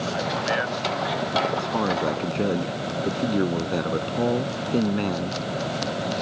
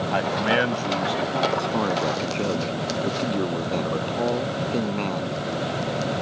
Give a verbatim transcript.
I command you. As far as I could judge, the figure was that of a tall, thin man.